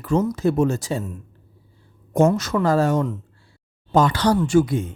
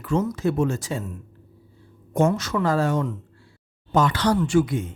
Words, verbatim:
গ্রন্থে বলেছেন কংস নারায়ণ পাঠান যুগে